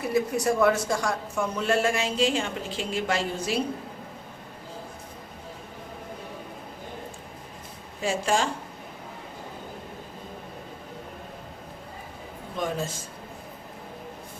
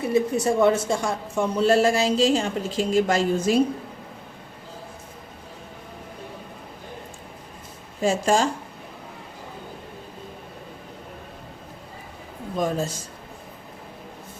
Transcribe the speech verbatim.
Philip फिथागोरस का formula लगाएंगे। यहाँ पर लिखेंगे बाय यूजिंग पाइथागोरस।